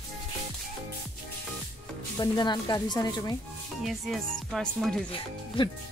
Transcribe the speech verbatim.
बनिँदैन अनि गाह्रो छ नि टुमी? Yes, yes. First module. Good.